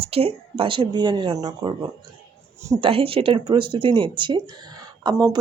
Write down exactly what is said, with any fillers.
আজকে বাসায় বিরিয়ানি রান্না করব, তাই সেটার প্রস্তুতি নিচ্ছি। আম্মা